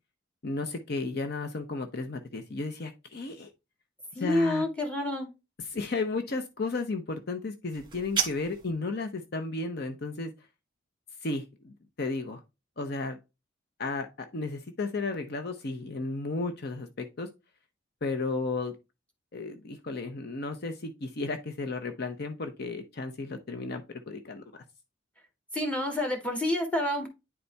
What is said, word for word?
no sé qué, y ya nada más son como tres materias. Y yo decía: "¿Qué?". O Sí, sea, ¿no? Qué raro. sí hay muchas cosas importantes que se tienen que ver y no las están viendo. Entonces, sí, te digo, o sea, ah, ah, ¿necesita ser arreglado? Sí, en muchos aspectos, pero, eh, híjole, no sé si quisiera que se lo replanteen porque chance y lo terminan perjudicando más. Sí, ¿no? O sea, de por sí ya estaba